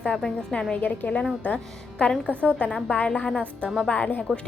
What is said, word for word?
अभ्यंग स्नान वगैरे केलं नव्हतं, कारण कसं होतं ना, बाळ लहान असतं, मग बाळाला ह्या गोष्टी